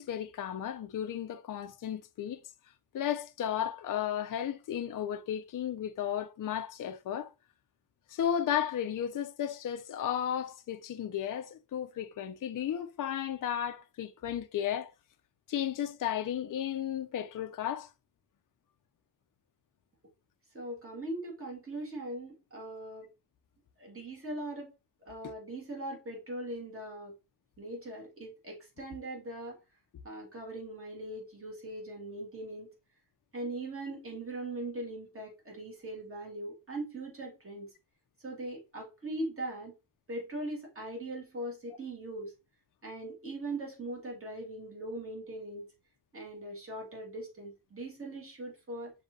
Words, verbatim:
very calmer during the constant speeds. Plus, torque uh, helps in overtaking without much effort. So that reduces the stress of switching gears too frequently. Do you find that frequent gear changes tiring in petrol cars? So coming to conclusion, uh, diesel or uh, diesel or petrol in the nature is extended the uh, covering mileage, usage and maintenance, and even environmental impact, resale value, and future trends. So they agreed that petrol is ideal for city use and even the smoother driving, low maintenance, and a shorter distance. Diesel is should for